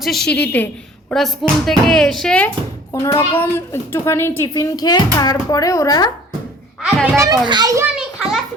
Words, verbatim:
সিঁড়িতে ওরা স্কুল থেকে এসে কোনো রকম একটুখানি টিফিন খেয়ে তারপরে ওরা খেলা করে।